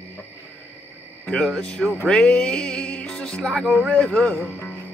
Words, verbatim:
'Cause she'll race just like a river